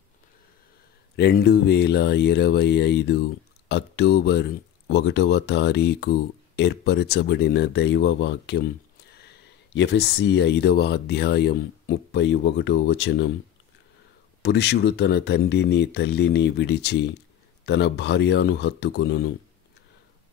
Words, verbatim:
రెండు వేల ఇరవై ఐదు అక్టోబర్ ఒకటవ తారీఖు ఏర్పరచబడిన దైవవాక్యం ఎఫెసీ ఐదవ అధ్యాయం ముప్పై ఒకటో వచనం. పురుషుడు తన తండ్రిని తల్లిని విడిచి తన భార్యను హత్తుకొనును,